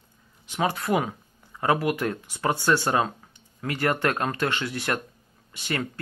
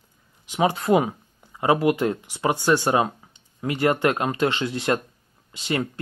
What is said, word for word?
Смартфон работает с процессором Mediatek эм тэ шестьдесят семь